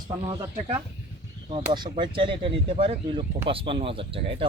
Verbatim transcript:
পাঁচপান্ন হাজার টাকা। কোনো দর্শক ভাই চাইলে এটা নিতে পারে দুই লক্ষ পাঁচপান্ন হাজার টাকা। এটা